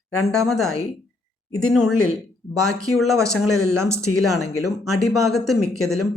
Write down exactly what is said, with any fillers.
രണ്ടാമതായി ഇതിനുള്ളിൽ ബാക്കിയുള്ള വശങ്ങളിലെല്ലാം സ്റ്റീലാണെങ്കിലും അടിഭാഗത്ത് മിക്കതിലും